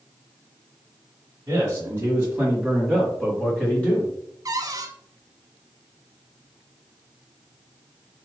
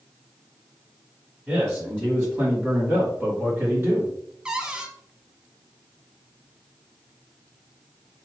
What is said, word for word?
Yes, and he was plenty burned up, but what could he do?